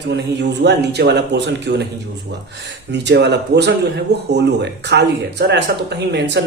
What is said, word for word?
क्यों नहीं यूज हुआ, नीचे वाला पोर्शन क्यों नहीं यूज हुआ। नीचे वाला पोर्शन जो है वो होलो है, खाली है। सर ऐसा तो कहीं मेंशन